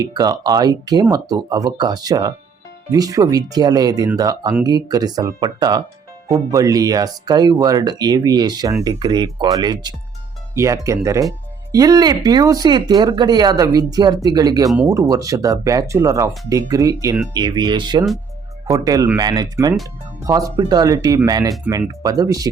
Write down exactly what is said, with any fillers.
ಈಗ ಆಯ್ಕೆ ಮತ್ತು ಅವಕಾಶ ವಿಶ್ವವಿದ್ಯಾಲಯದಿಂದ ಅಂಗೀಕರಿಸಲ್ಪಟ್ಟ ಹುಬ್ಬಳ್ಳಿಯ ಸ್ಕೈವರ್ಡ್ ಏವಿಯೇಷನ್ ಡಿಗ್ರಿ ಕಾಲೇಜ್. ಯಾಕೆಂದರೆ ಇಲ್ಲಿ ಪಿ ಯು ಸಿ ತೇರ್ಗಡೆಯಾದ ವಿದ್ಯಾರ್ಥಿಗಳಿಗೆ ಮೂರು ವರ್ಷದ bachelor of degree in aviation, hotel management, hospitality management ಪದವಿ